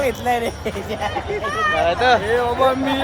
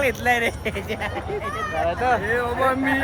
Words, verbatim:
घेतलंय रे.